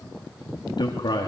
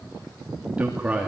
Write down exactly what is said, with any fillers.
Don't cry.